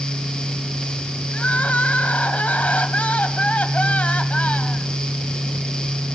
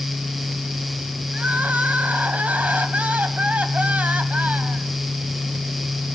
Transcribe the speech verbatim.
(no speech)